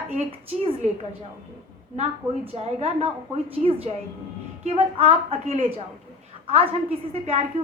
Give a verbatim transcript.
एक चीज़ लेकर जाओगे, ना कोई जाएगा ना कोई चीज़ जाएगी, केवल आप अकेले जाओगे। आज हम किसी से प्यार क्यों